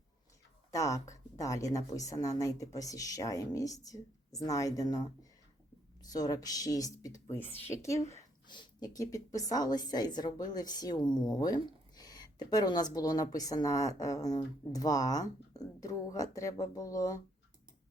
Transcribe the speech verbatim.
Так, далі написано «Найти посещаємість». Знайдено сорок шість підписчиків, які підписалися і зробили всі умови. Тепер у нас було написано е, два друга треба було